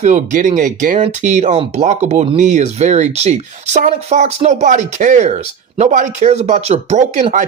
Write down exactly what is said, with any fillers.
feel getting a guaranteed unblockable knee is very cheap. Sonic Fox, nobody cares. Nobody cares about your broken